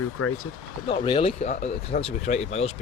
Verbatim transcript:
who created? Not really. The cancer was created by us.